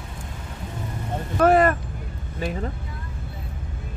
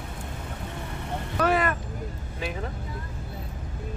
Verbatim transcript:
नहीं है ना।